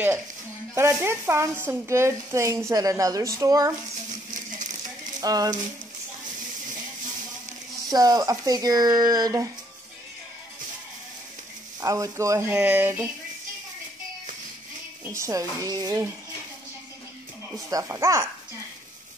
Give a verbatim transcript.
But I did find some good things at another store. Um, so I figured I would go ahead and show you the stuff I got.